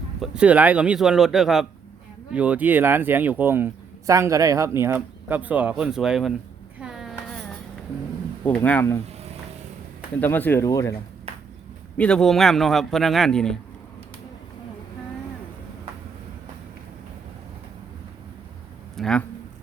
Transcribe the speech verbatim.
ซื้อหลายก็มีส่วนลดด้วยครับอยู่ที่ร้านเสียงอยู่คงสั่งก็ได้ครับนี่ครับกับสอคนสวยเพิ่นค่ะผู้งามนึงเป็นตะมาซื้อดูเถอะล่ะมีแต่ผู้งามเนาะครับพนักงานที่นี่นะ